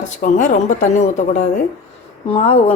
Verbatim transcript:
அரைச்சிக்கோங்க. ரொம்ப தண்ணி ஊற்றக்கூடாது. மாவு